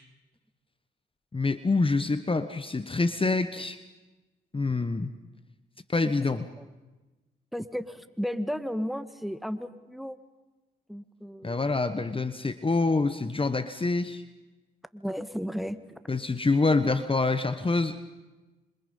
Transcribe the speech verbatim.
Mais où, je sais pas. Puis c'est très sec. Hmm, c'est pas évident. Parce que Beldon, au moins, c'est un peu plus haut. Donc, euh, Ben voilà, Beldon, c'est haut, c'est dur d'accès. ouais, c'est vrai. Parce que tu vois, le Vercors à la Chartreuse,